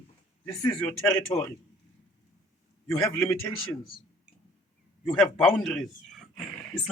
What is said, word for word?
This is your territory. You have limitations. You have boundaries. It's